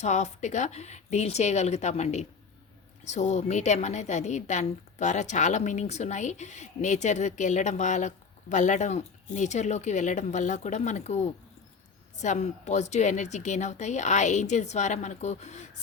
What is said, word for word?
సాఫ్ట్గా deal చేయగలుగుతామండి. So మీ time అనేది అది, దాని ద్వారా చాలా మీనింగ్స్ ఉన్నాయి. నేచర్కి వెళ్ళడం వాళ్ళ వెళ్ళడం నేచర్లోకి వెళ్ళడం వల్ల కూడా మనకు సమ్ పాజిటివ్ ఎనర్జీ గెయిన్ అవుతాయి. ఆ ఏంజల్స్ ద్వారా మనకు